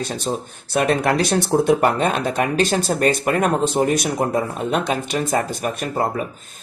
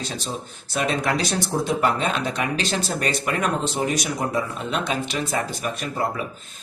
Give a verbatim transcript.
So certain conditions கொடுத்துருப்பாங்க, அந்த கண்டிஷன்ஸை base பண்ணி நமக்கு சொல்யூஷன் கொண்டு வரணும். அதுதான் கன்ஸ்ட்ரெயின்ட் சாட்டிஸ்ஃபேக்ஷன் ப்ராப்ளம்.